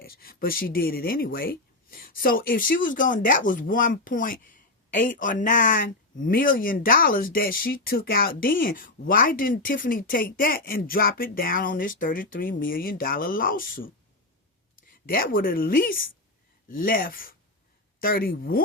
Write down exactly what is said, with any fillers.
but she did it anyway. So if she was going, that was one point eight or nine million dollars that she took out then. Why didn't Tiffany take that and drop it down on this thirty-three million dollar lawsuit? That would at least left thirty-one